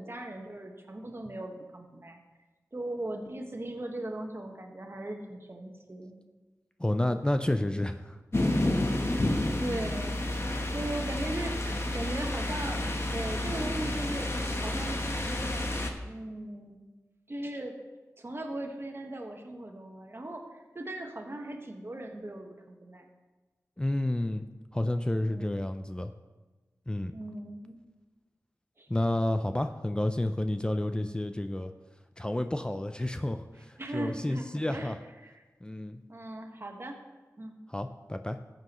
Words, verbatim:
家人就是全部都没有抵抗能耐。就我第一次听说这个东西，我感觉还是挺神奇的。哦，那那确实是。对，就是我感觉是感觉好像呃这个东西就是好像嗯就是从来不会出现在我生活中了，然后就但是好像还挺多人都有乳糖不耐。嗯，好像确实是这个样子的。嗯，嗯那好吧，很高兴和你交流这些这个肠胃不好的这种这种信息啊。嗯，嗯，好的，嗯。好，拜拜。